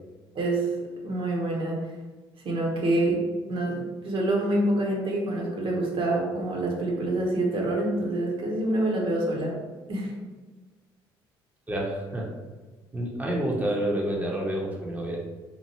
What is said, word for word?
es muy buena, sino que no, solo muy poca gente que conozco le gusta como las películas así de terror, entonces casi siempre me las veo sola. Claro. A mí me gusta ver películas de terror, veo con mi novia.